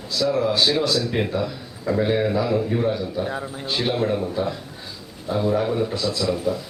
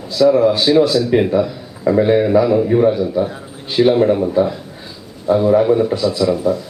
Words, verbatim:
Sir Srinivas N P ಅಂತ, ಆಮೇಲೆ ನಾನು ಯುವರಾಜ್ ಅಂತ, ಶೀಲಾ ಮೇಡಮ್ ಅಂತ, ಹಾಗೂ ರಾಘವೇಂದ್ರ ಪ್ರಸಾದ್ ಸರ್ ಅಂತ.